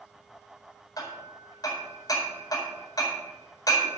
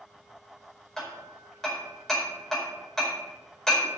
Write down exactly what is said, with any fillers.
(no speech)